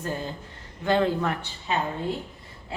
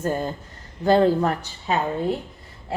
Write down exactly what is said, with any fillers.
uh, very much hairy.